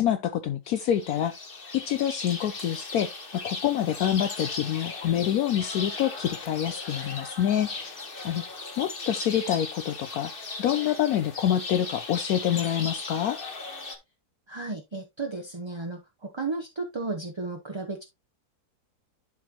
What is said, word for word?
まったことに気づいたら、一度深呼吸して、まあここまで頑張った自分を褒めるようにすると切り替えやすくなりますね。あの、もっと知りたいこととか、どんな場面で困ってるか教えてもらえますか？はい、えっとですね、あの、他の人と自分を比べ